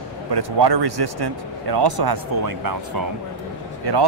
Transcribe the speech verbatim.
but it's water resistant. It also has full length bounce foam. It also